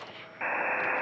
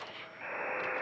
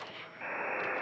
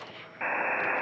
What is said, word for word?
(no speech)